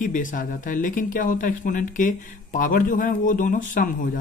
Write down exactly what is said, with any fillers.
ही base आ जाता है। लेकिन क्या होता है, एक्सपोनेंट के पावर जो है वो दोनों सम हो जाता है।